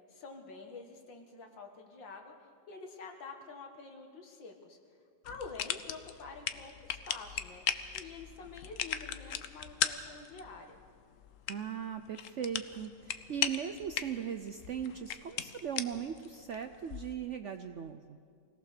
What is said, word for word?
são bem resistentes à falta de água e eles se adaptam a períodos secos, além de ocuparem pouco espaço, né? E eles também exigem menos manutenção diária. Ah, perfeito. E mesmo sendo resistentes, como saber o momento certo de regar de novo?